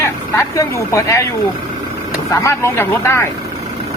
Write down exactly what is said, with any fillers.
สตาร์ทเครื่องอยู่เปิดแอร์อยู่สามารถลงจากรถได้